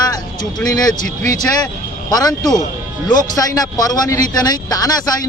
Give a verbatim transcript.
ચૂંટણીને જીતવી છે, પરંતુ લોકશાહીના પર્વની રીતે નહીં, તાનાશાહી